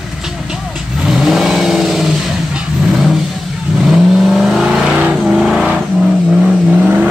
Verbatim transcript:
(no speech)